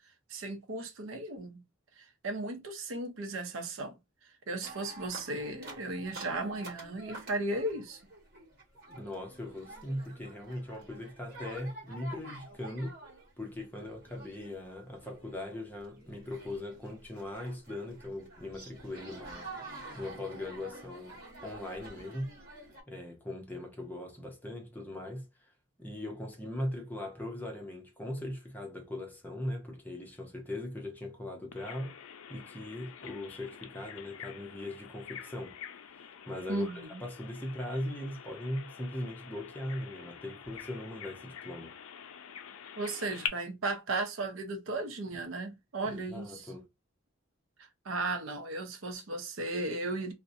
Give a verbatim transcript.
sem custo nenhum. É muito simples essa ação. Eu, se fosse você, eu ia já amanhã e faria isso. Nossa, eu vou sim, porque realmente é uma coisa que está até me prejudicando, porque quando eu acabei a, a faculdade eu já me propus a continuar estudando, então eu me matriculei numa, numa pós-graduação online mesmo, é, com um tema que eu gosto bastante e tudo mais, e eu consegui me matricular provisoriamente com o certificado da colação, né, porque eles tinham certeza que eu já tinha colado o grau e que o certificado estava, né, em vias de confecção. Mas agora já passou desse prazo e eles podem simplesmente bloquear, né, minha matrícula se eu não mandar esse diploma. Ou seja, vai empatar a sua vida todinha, né? Olha isso. Exato. Ah, não, eu se fosse você, eu ir-